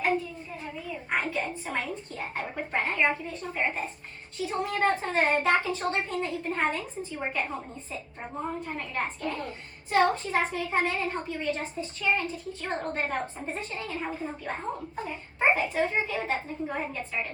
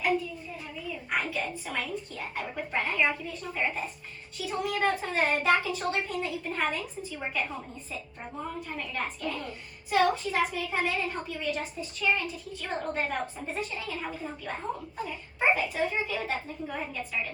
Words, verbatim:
I'm doing good. How are you? I'm good. So my name is Kia. I work with Brenna, your occupational therapist. She told me about some of the back and shoulder pain that you've been having since you work at home and you sit for a long time at your desk. Mm-hmm. So she's asked me to come in and help you readjust this chair and to teach you a little bit about some positioning and how we can help you at home. Okay. Perfect. So if you're okay with that, then we can go ahead and get started.